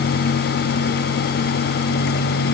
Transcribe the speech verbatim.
(no speech)